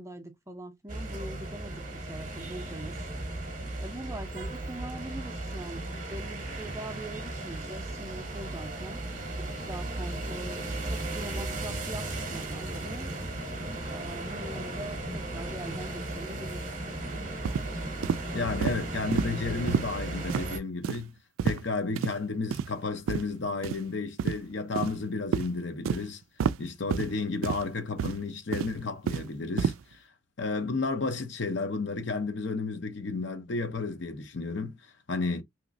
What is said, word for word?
daydık falan filan. Buraya gidemedik bu tarafa, buradayız. E bu varken de kullanabiliriz şu an. Belli bir şey daha bir yere gitmeyeceğiz. Şimdi buradayken daha kontrol, çok bir masraf yapmadan bunu bunları da tekrar bir yerden geçirebiliriz. Yani evet, kendi becerimiz dahilinde dediğim gibi tekrar bir kendimiz kapasitemiz dahilinde işte yatağımızı biraz indirebiliriz. İşte o dediğin gibi arka kapının içlerini kaplayabiliriz. Bunlar basit şeyler. Bunları kendimiz önümüzdeki günlerde yaparız diye düşünüyorum. Hani